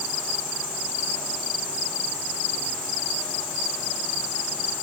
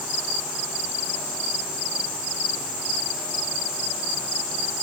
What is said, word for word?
(no speech)